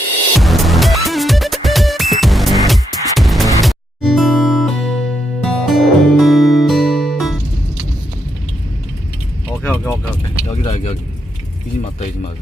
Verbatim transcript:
오케이 오케이 오케이 오케이 여기다 여기 여기 이 집 맞다 이 집 맞아.